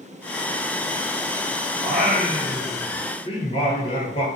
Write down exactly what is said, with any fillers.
Ein Hinweis der